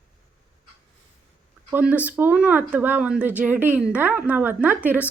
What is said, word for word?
ಒಂದು ಸ್ಪೂನು ಅಥವಾ ಒಂದು ಜರಡಿಯಿಂದ ನಾವು ಅದನ್ನ ತಿರ್ಸ್